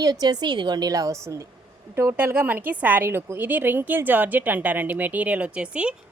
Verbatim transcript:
వచ్చేసి ఇదిగోండి ఇలా వస్తుంది టోటల్గా మనకి శారీ లుక్. ఇది రింకిల్ జార్జెట్ అంటారండి మెటీరియల్ వచ్చేసి.